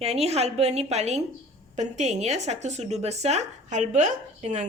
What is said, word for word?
Yang ini halba ni paling penting ya. Satu sudu besar halba dengan